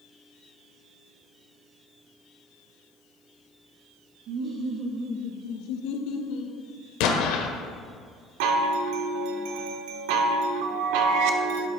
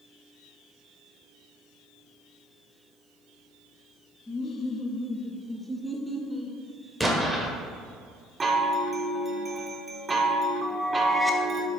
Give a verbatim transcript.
(no speech)